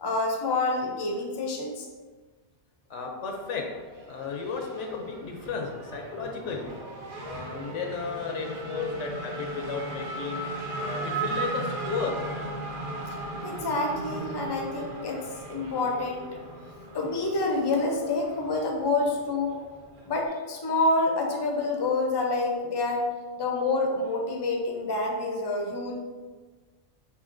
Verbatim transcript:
uh, small gaming sessions. Uh, perfect. Uh, rewards make a big difference psychologically. Uh, and then uh, reinforce that habit without making uh, it feel like a score. Exactly, and I think it's important to be the realistic with the goals too. But small achievable goals are like they are the more motivating than these uh, huge